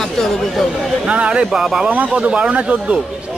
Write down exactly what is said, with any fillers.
না না, আরে বাবা মা কত, বারো না চোদ্দ?